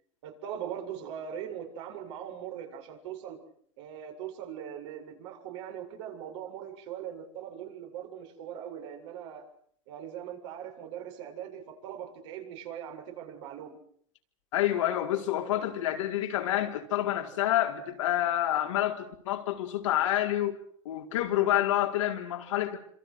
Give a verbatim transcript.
الطلبه برضو صغيرين والتعامل معاهم مرهق عشان توصل آه، توصل ل- ل- لدماغهم يعني، وكده الموضوع مرهق شويه لان الطلبه دول برضو مش كبار قوي، لان انا يعني زي ما انت عارف مدرس اعدادي، فالطلبه بتتعبني شويه عما تفهم المعلومه. ايوه ايوه، بص هو فتره الاعدادي دي كمان الطلبه نفسها بتبقى عماله بتتنطط وصوتها عالي و- وكبروا بقى، اللي هو طلع من مرحله